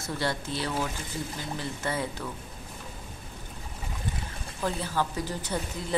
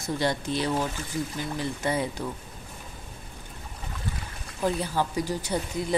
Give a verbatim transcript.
हो जाती है, वाटर ट्रीटमेंट मिलता है तो। और यहाँ पे जो छतरी